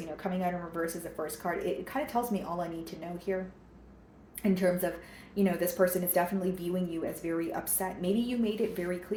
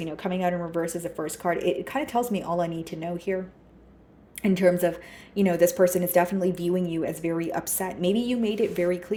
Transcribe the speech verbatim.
you know, coming out in reverse as the first card, it, it kind of tells me all I need to know here. In terms of, you know, this person is definitely viewing you as very upset. Maybe you made it very clear